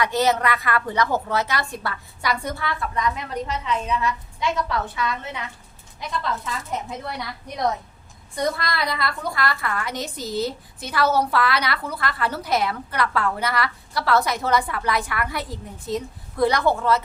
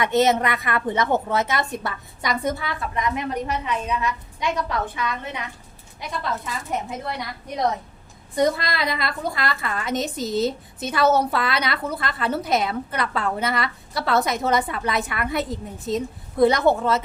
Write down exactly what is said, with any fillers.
เองราคาผืนละหกร้อยเก้าสิบบาทสั่งซื้อผ้ากับร้านแม่มะลิผ้าไทยนะคะได้กระเป๋าช้างด้วยนะได้กระเป๋าช้างแถมให้ด้วยนะนี่เลยซื้อผ้านะคะคุณลูกค้าขาอันนี้สีสีเทาองฟ้านะคุณลูกค้าขานุ่มแถมกระเป๋านะคะกระเป๋าใส่โทรศัพท์ลายช้างให้อีกหนึ่งชิ้นผืนละหกร้อย